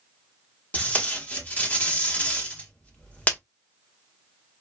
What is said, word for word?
(no speech)